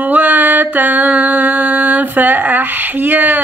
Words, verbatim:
فأحيا